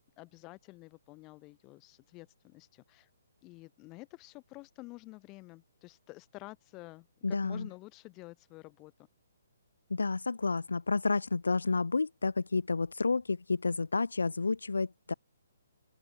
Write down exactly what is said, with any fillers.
обязательно и выполняла ее с ответственностью. И на это всё просто нужно время. То есть ст стараться как Да. можно лучше делать свою работу. Да, согласна. Прозрачность должна быть, да, какие-то вот сроки, какие-то задачи озвучивать, да.